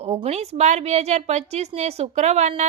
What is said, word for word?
ઓગણીસ બાર બે હજાર પચીસને શુક્રવારના